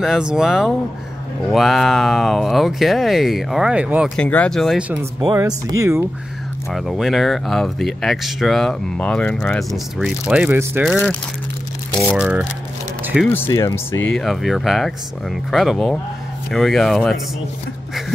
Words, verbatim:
as well. Wow. Okay. All right. Well, congratulations, Boris. You are the winner of the extra Modern Horizons three Play Booster for two C M C of your packs. Incredible. Here we go. Let's